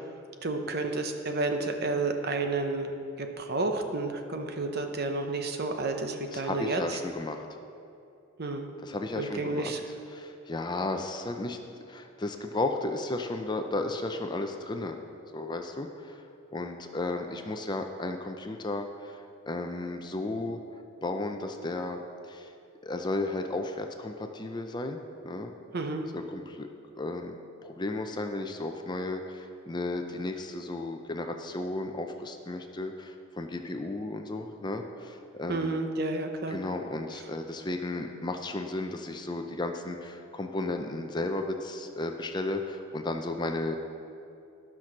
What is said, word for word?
Du könntest eventuell einen gebrauchten Computer, der noch nicht so alt ist wie Das deiner habe ich ja jetzt schon gemacht. hm, Das habe ich ja und schon ging nicht gemacht. Ja, es ist halt nicht das Gebrauchte ist ja schon da da ist ja schon alles drinne, so, weißt du? Und, ähm, ich muss ja einen Computer, ähm, so bauen, dass der er soll halt aufwärtskompatibel sein, ne? Soll Mhm. komple ähm, problemlos sein, wenn ich so auf neue ne, die nächste so Generation aufrüsten möchte von G P U und so, ne? Ähm, Mhm. Ja, ja, klar. genau, und, äh, deswegen macht's schon Sinn, dass ich so die ganzen Komponenten selber bez äh, bestelle und dann so meine